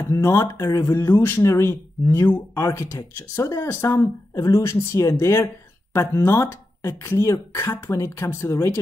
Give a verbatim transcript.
not a revolutionary new architecture. So there are some evolutions here and there, but not a clear cut when it comes to the radio